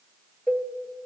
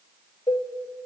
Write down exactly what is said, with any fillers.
(no speech)